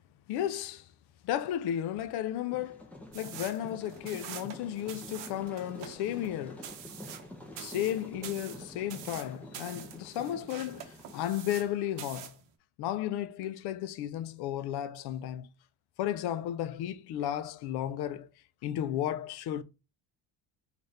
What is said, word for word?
Yes, definitely. You know, like I remember, like when I was a kid, monsoons used to come around the same year, same year, same time, and the summers weren't unbearably hot. Now, you know, it feels like the seasons overlap sometimes. For example, the heat lasts longer into what should